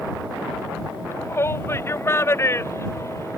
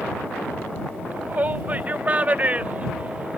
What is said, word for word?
All the humanities